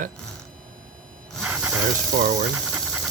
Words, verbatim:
There's forward.